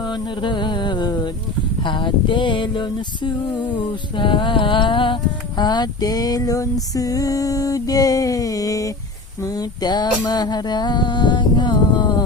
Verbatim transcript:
Run, hadelon susah, hadelon sude, mudah marang.